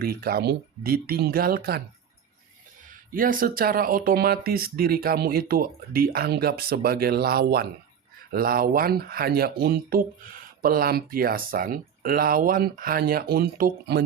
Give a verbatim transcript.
diri kamu ditinggalkan. Ya, secara otomatis diri kamu itu dianggap sebagai lawan. Lawan hanya untuk pelampiasan, lawan hanya untuk men